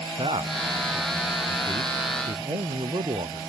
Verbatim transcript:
Stop. There's only a little of it.